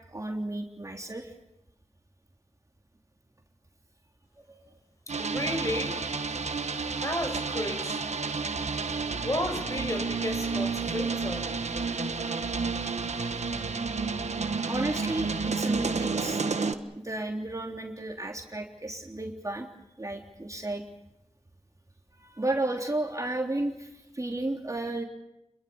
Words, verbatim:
on meet myself. Really? That's great. What's been your biggest motivator? Honestly, it's a mix. The environmental aspect is a big one, like you said, but also I have been feeling a